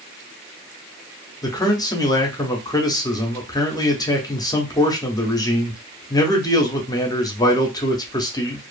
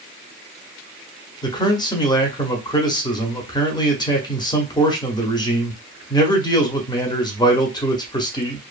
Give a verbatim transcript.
The current simulacrum of criticism, apparently attacking some portion of the regime, never deals with matters vital to its prestige.